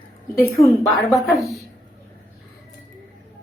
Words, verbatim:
দেখুন বারবার